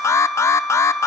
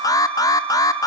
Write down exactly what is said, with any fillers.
(no speech)